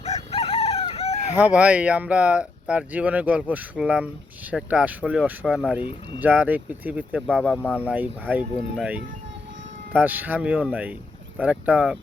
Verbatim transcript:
হ্যাঁ ভাই, আমরা তার জীবনের গল্প শুনলাম। সে একটা আসলে অসহায় নারী, যার এই পৃথিবীতে বাবা মা নাই, ভাই বোন নাই, তার স্বামীও নাই, তার একটা